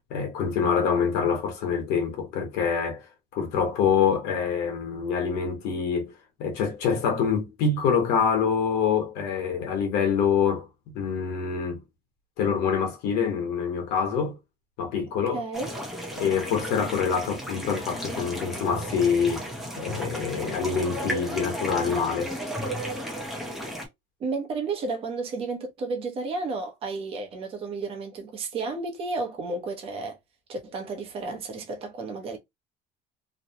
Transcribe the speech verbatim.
eh, continuare ad aumentare la forza nel tempo, perché purtroppo ehm, gli alimenti, eh, c'è c'è stato un piccolo calo eh, a livello mh, dell'ormone maschile, nel mio caso, ma Ok. piccolo, e forse era correlato appunto al fatto che non consumassi eh, alimenti di natura animale. Mentre invece da quando sei diventato vegetariano hai, hai notato un miglioramento in questi ambiti o comunque c'è c'è tanta differenza rispetto a quando magari...